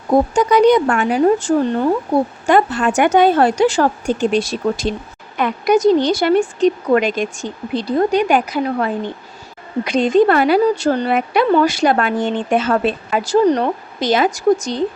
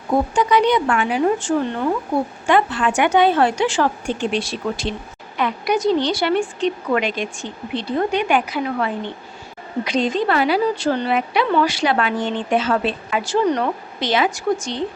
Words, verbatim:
কোপ্তা কালিয়া বানানোর জন্য কোপ্তা ভাজাটাই হয়তো সব থেকে বেশি কঠিন। একটা জিনিস আমি স্কিপ করে গেছি, ভিডিওতে দেখানো হয়নি। গ্রেভি বানানোর জন্য একটা মশলা বানিয়ে নিতে হবে। তার জন্য পেঁয়াজ কুচি,